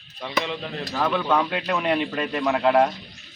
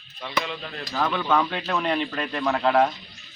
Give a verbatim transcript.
చేపలు పాంప్లెట్లే ఉన్నాయండి ఇప్పుడైతే మన కాడ.